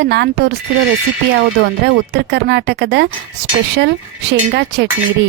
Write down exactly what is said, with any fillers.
ನಾನು ತೋರಿಸ್ತಿರೋ ರೆಸಿಪಿ ಯಾವುದು ಅಂದರೆ ಉತ್ತರ ಕರ್ನಾಟಕದ ಸ್ಪೆಷಲ್ ಶೇಂಗಾ ಚಟ್ನಿ ರೀ.